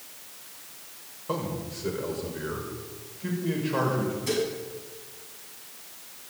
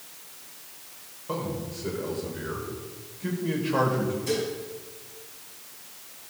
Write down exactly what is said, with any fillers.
"Oh," said Elzevir, "give me a charger to bit."